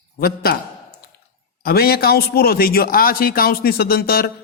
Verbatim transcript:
વત્તા, હવે અહીંયા કાઉન્સ પૂરો થઈ ગયો, આ છે કાઉન્સની સદંતર